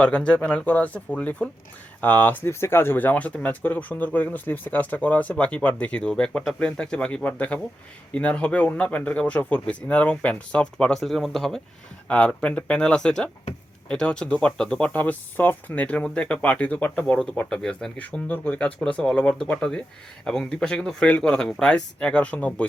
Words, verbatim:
Organza panel করা আছে fully full. স্লিপসে কাজ হবে, জামার সাথে ম্যাচ করে খুব সুন্দর করে কিন্তু স্লিপসে কাজটা করা আছে। বাকি পার্ট দেখিয়ে দেবো, ব্যাক পার্টটা প্লেন থাকছে, বাকি পার্ট দেখাবো। ইনার হবে ওড়না, প্যান্টের কাপড় সব ফোর পিস, ইনার এবং প্যান্ট সফট বাটার সিল্কের মধ্যে হবে। আর প্যান্টের প্যানেল আছে এটা, এটা হচ্ছে দোপাট্টা, দোপাট্টা হবে সফট নেটের মধ্যে একটা পার্টি দোপাট্টা, বড় দোপাট্টা দিয়ে আসবে, কি সুন্দর করে কাজ করা আছে অল ওভার দোপাট্টা দিয়ে, এবং দুই পাশে কিন্তু ফ্রেল করা থাকবে। প্রাইস এগারোশো নব্বই,